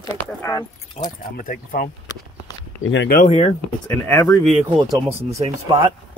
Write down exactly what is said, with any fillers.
Take the phone. Uh, what? I'm going to take the phone. You're going to go here. It's in every vehicle. It's almost in the same spot.